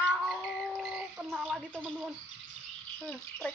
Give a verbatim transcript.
Kena lagi teman-teman. Strike.